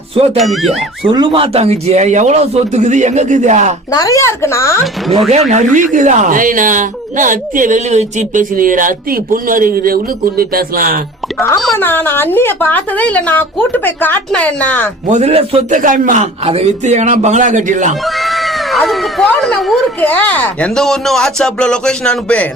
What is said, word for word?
சோத்தாமிக்கியா சொல்லுமா தங்கச்சி எவ்வளவு சொத்துக்குது எங்க இருக்குதா? நிறைய இருக்குண்ணா. நிறைய இருக்குதா? நான் அத்திய வெளி வச்சு பேசினீங்க. அத்திக்கு பொண்ணு வருகிற உள்ள கொண்டு போய் பேசலாம். ஆமாண்ணா, நான் அண்ணிய பார்த்ததே இல்ல. நான் கூட்டு போய் காட்டினா என்ன? முதல்ல சொத்தை காமிமா, அதை வித்து எங்கன்னா பங்களா கட்டிடலாம். அதுக்கு போகணும் ஊருக்கு. எந்த ஊர்னு வாட்ஸ்அப்ல லொகேஷன் அனுப்பு.